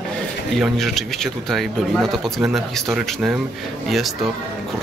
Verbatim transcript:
i oni rzeczywiście tutaj byli, no to pod względem historycznym jest to